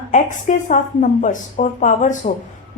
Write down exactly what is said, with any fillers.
x के साथ numbers और पावर्स हो